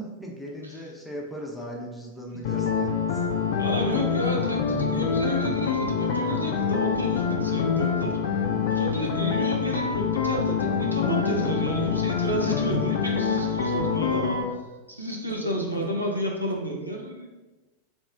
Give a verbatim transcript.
Gelince şey yaparız, aile cüzdanını gösteririz. Aa yok ya, taktik gözlemlerim oldu. Çok iyi bir okulumuz sırtında. Sonra geliyor, benim bir tane de tamam dediler yani. Kimse itiraz etmedi. Hepsi siz istiyorsanız bana, siz istiyorsanız bana hadi yapalım dediler.